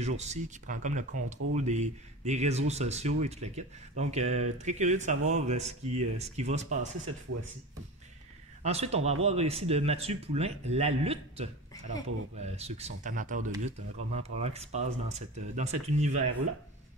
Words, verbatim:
jours-ci qui prend comme le contrôle des, des réseaux sociaux et tout le kit. Donc, euh, très curieux de savoir euh, ce, qui, euh, ce qui va se passer cette fois-ci. Ensuite, on va avoir ici de Mathieu Poulain, La lutte. Alors, pour euh, ceux qui sont amateurs de lutte, un roman probablement qui se passe dans, cette, dans cet univers-là.